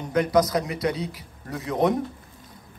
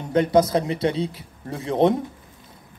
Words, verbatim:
Une belle passerelle métallique, le Vérone.